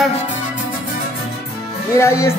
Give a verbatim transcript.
Mira, ahí está.